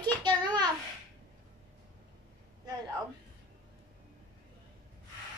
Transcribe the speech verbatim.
Kicka đúng không? Rồi lộn.